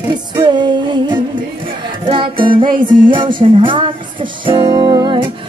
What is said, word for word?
this way, like a lazy ocean hugs the shore.